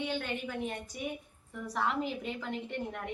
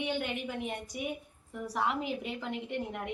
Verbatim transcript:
Ready பண்ணியாச்சு. So சாமியை pray பண்ணிக்கிட்டு நீ நிறைய